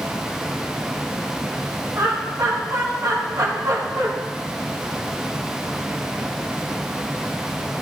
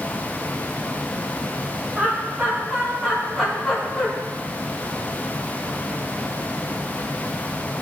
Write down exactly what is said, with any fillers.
(no speech)